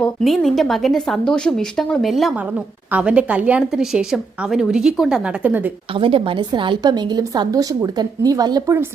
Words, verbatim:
നീ നിന്റെ മകന്റെ സന്തോഷവും ഇഷ്ടങ്ങളും എല്ലാം മറന്നു. അവന്റെ കല്യാണത്തിന് ശേഷം അവൻ ഉരുകിക്കൊണ്ടാ നടക്കുന്നത്. അവന്റെ മനസ്സിന് അല്പമെങ്കിലും സന്തോഷം കൊടുക്കാൻ നീ വല്ലപ്പോഴും